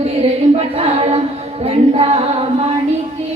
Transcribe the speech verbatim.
പട്ടാളം രണ്ടാം മണിക്ക്